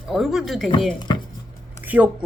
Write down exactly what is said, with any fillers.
얼굴도 되게 귀엽고